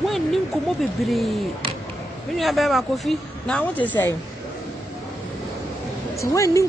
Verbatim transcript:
When nim komo bebre. Me nua be ba Kofi. Na what you say? So when nim